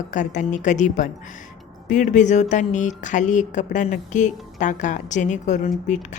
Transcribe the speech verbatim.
करताना कधी पण पीठ भिजवताना खाली एक कपडा नक्की टाका, जेणेकरून पीठ